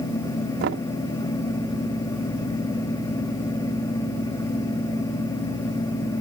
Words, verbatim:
(no speech)